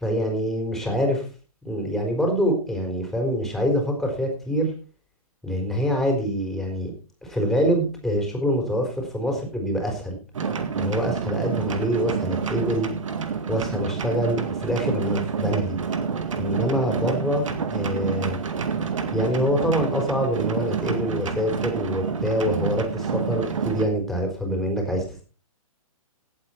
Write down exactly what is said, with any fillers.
فيعني مش عارف، يعني برضو يعني فاهم، مش عايز افكر فيها كتير، لان هي عادي يعني في الغالب الشغل المتوفر في مصر بيبقى اسهل. يعني هو اسهل اقدم عليه واسهل اتقبل واسهل اشتغل، وفي الاخر انا في بلدي. انما بره آه، يعني هو طبعا اصعب ان هو نتقبل واسافر وبتاع، وحوارات السفر اكيد يعني انت عارفها بما انك عايز